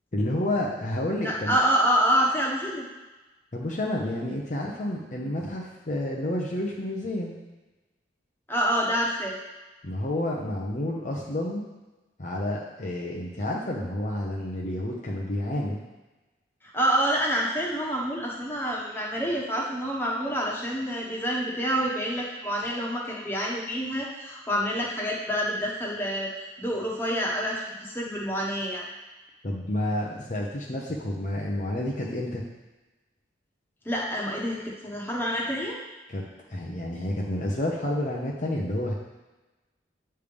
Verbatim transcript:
اللي هو هاقول لأ، لِك آه، كان آه، آه، آه، عارفاه أبو شنب. أبو شنب، يعني أنتِ عارفة م المتحف اللي هو الJewish Museum. آه، آه، ده عارفاه. ما هو معمول أصلًا على آآ أنتِ عارفة إن هو على إن اليهود كانوا بيعانوا. آه، آه، لأ أنا عارفاه إن هو معمول أصل أنا معمارية، فعارفة إن هو معمول علشان الdesign بتاعه يبين لك المعاناة اللي هُم كانوا بيعانوا بيها، وعاملين لك حاجات بقى بتدخّل ضوء رفيّع أوي عشان تحسّسك بالمعاناة يعني. طب ما سألتيش نفسِك هُم المعاناة دي كانت إمتى؟ لأ، ما إيه ده هي كانت سنة الحرب العالمية التانية؟ كانت ه يعني هي كانت من أسباب الحرب العالمية التانية، اللي هو